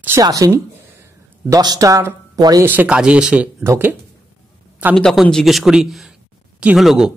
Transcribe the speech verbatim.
সে আসেনি, দশটার পরে সে কাজে এসে ঢোকে। আমি তখন জিজ্ঞেস করি, কি হলো গো,